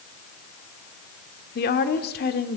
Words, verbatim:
The artist tried to